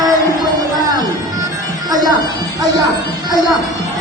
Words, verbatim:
Ayah, ayah, ayah.